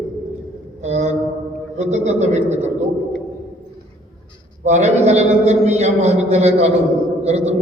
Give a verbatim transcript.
कृतज्ञता व्यक्त करतो. बारावी झाल्यानंतर मी या महाविद्यालयात आलो. खरं तर